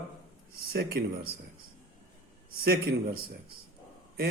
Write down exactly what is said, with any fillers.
sec inverse x, sec inverse x.